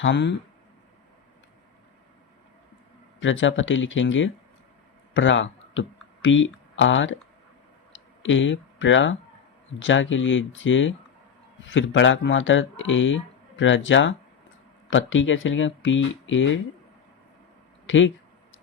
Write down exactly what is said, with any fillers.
हम प्रजापति लिखेंगे प्रा, तो पी आर ए प्रा, जा के लिए जे, फिर बड़ा का मात्रा ए प्रजापति कैसे लिखेंगे पी ए, ठीक।